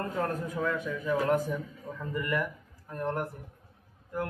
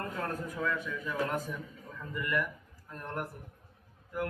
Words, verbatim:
কেমন আছেন সবাই? আশা করি সবাই ভালো আছেন। আলহামদুলিল্লাহ আমি ভালো আছি। তো